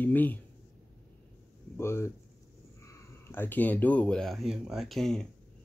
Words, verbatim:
me, but I can't do it without him. I can't.